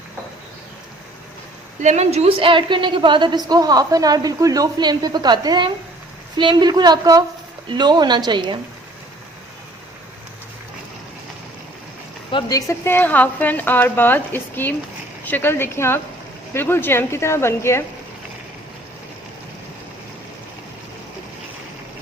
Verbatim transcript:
Lemon juice add करने के बाद अब इसको हाफ एन आवर बिल्कुल लो फ्लेम पे पकाते रहें। फ्लेम बिल्कुल आपका लो होना चाहिए। तो आप देख सकते हैं हाफ एन आवर बाद इसकी शक्ल देखें आप, बिल्कुल जैम की तरह बन गया है।